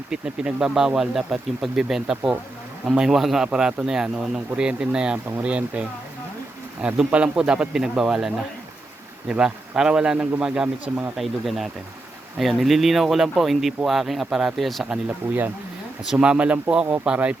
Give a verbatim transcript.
Pit na pinagbabawal, dapat yung pagbebenta po ng mahiwagang aparato na yan, no, ng kuryente na yan, panguryente, uh, doon pa lang po dapat pinagbawalan na, diba? Para wala nang gumagamit sa mga kailugan natin. Ayun, nililinaw ko lang po, hindi po aking aparato yan, sa kanila po yan. At sumama lang po ako para